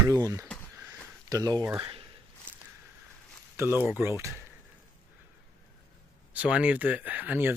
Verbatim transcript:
prune the lower the lower growth. So any of the any of